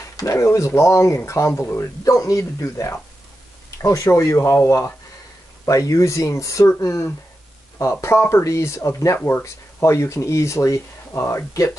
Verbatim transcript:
And then it was long and convoluted. You don't need to do that. I'll show you how uh, by using certain uh, properties of networks, how you can easily uh, get